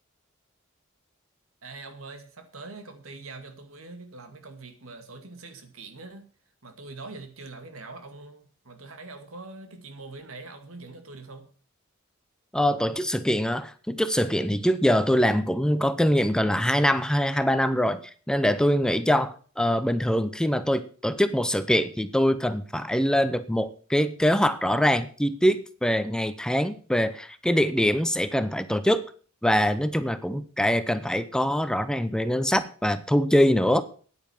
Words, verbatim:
Ê ông ơi, sắp tới công ty giao cho tôi á, làm cái công việc mà tổ chức sự, sự kiện á, mà tôi đó giờ chưa làm cái nào á. Ông mà tôi thấy ông có cái chuyên môn về cái này á, ông hướng dẫn cho tôi được không? Ờ, tổ chức sự kiện á, tổ chức sự kiện thì trước giờ tôi làm cũng có kinh nghiệm gần là hai năm hai hai ba năm rồi, nên để tôi nghĩ cho. Ờ, bình thường khi mà tôi tổ chức một sự kiện thì tôi cần phải lên được một cái kế hoạch rõ ràng chi tiết về ngày tháng, về cái địa điểm sẽ cần phải tổ chức, và nói chung là cũng cái cần phải có rõ ràng về ngân sách và thu chi nữa.